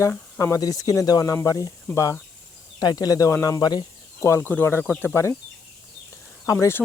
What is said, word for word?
আমাদের স্ক্রিনে দেওয়া নাম্বারে বা টাইটেলে দেওয়া নাম্বারে কল করে অর্ডার করতে পারেন। আমরা এই